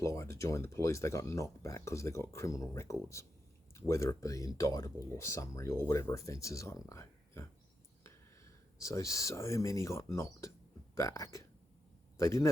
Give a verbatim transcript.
blow-hard to join the police, they got knocked back because they got criminal records, whether it be indictable or summary or whatever offences, I don't know. You know. So, so many got knocked back. They didn't